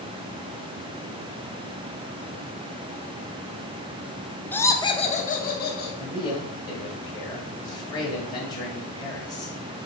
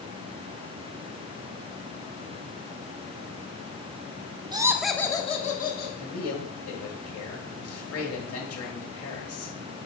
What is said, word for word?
Maybe they don't care. It's great adventuring in Paris.